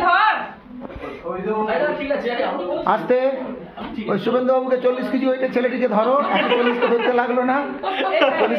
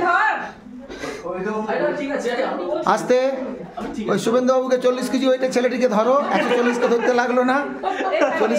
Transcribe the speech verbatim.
আস্তে ওই শুভেন্দু বাবুকে চল্লিশ কেজি ওইটা ছেলেটিকে ধরো, একশো চল্লিশকে ধরতে লাগলো না।